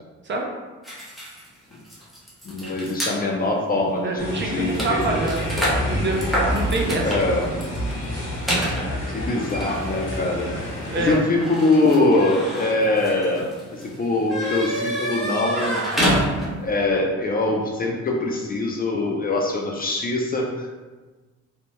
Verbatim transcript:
Sabe? Não existe a menor forma de a gente acreditar, não tem essa. É. Que bizarro, né, cara? É. Eu fico. É, tipo, o que eu sinto no não. É, eu, sempre que eu preciso, eu aciono a justiça.